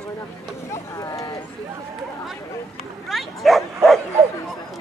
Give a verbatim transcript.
Right.